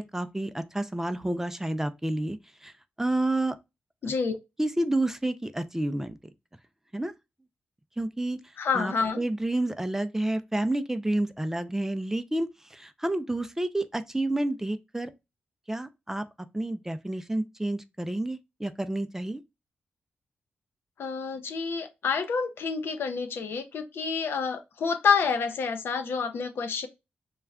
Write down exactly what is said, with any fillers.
काफ़ी अच्छा सवाल होगा शायद आपके लिए। अ, जी। किसी दूसरे की अचीवमेंट देखकर, है ना? क्योंकि हाँ, हाँ। आपके ड्रीम्स अलग हैं, फैमिली के ड्रीम्स अलग हैं, लेकिन हम दूसरे की अचीवमेंट देखकर क्या आप अपनी डेफिनिशन चेंज करेंगे या करनी चाहिए? अ, जी, आई डोंट थिंक कि करनी चाहिए क्योंकि अ, होता है वैसे ऐसा जो आपने क्वेश्चन